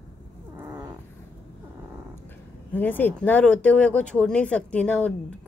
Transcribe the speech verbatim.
वैसे इतना रोते हुए को छोड़ नहीं सकती ना, और